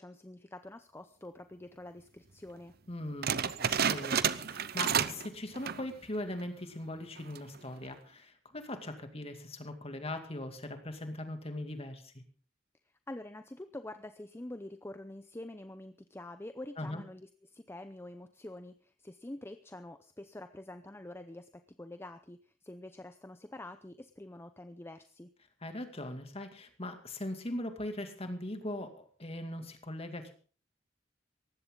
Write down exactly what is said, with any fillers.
c'è un significato nascosto proprio dietro la descrizione. Mm. Ma se ci sono poi più elementi simbolici in una storia, come faccio a capire se sono collegati o se rappresentano temi diversi? Allora, innanzitutto guarda se i simboli ricorrono insieme nei momenti chiave o richiamano Ah, gli stessi temi o emozioni. Se si intrecciano, spesso rappresentano allora degli aspetti collegati, se invece restano separati, esprimono temi diversi. hai ragione, sai, ma se un simbolo poi resta ambiguo e non si collega